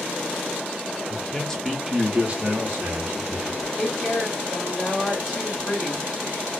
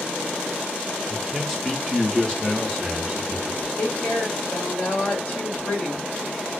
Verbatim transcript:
I can't speak to you just now, Sam. Take care. No, not too pretty.